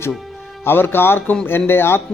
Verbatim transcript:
അവർക്ക് ആർക്കും എൻ്റെ ആത്മ